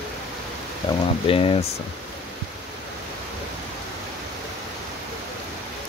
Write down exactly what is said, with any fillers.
É uma benção.